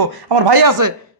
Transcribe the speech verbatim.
আমার ভাই আছে